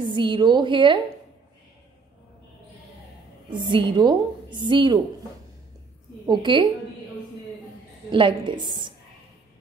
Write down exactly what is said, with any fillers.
zero here, zero, zero. Okay, like this.